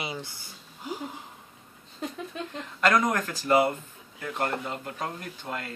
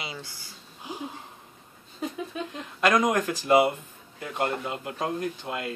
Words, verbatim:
I don't know if it's love, they call it love, but probably twice.